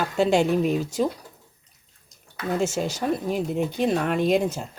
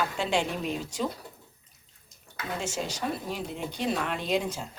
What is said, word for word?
മത്തൻ്റെ അരിയും വേവിച്ചു. അതിന് ശേഷം ഇനി ഇതിലേക്ക് നാളികേരം ചേർക്കാം.